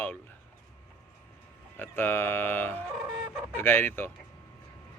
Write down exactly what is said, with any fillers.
At uh, kagaya nito,